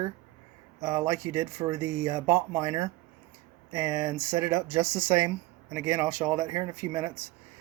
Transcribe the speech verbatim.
uh, like you did for the uh, bot miner and set it up just the same. And again, I'll show all that here in a few minutes.